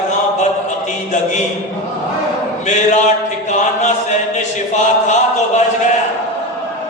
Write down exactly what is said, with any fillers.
बदअकीदगी मेरा ठिकाना सहने शिफा था तो बच गया।